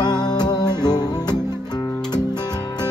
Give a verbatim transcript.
follow.